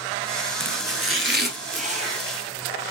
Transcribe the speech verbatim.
(no speech)